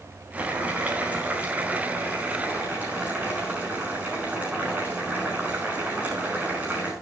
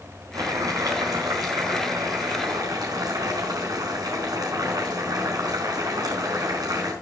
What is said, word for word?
(no speech)